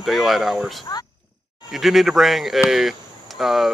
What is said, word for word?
daylight hours. You do need to bring a uh,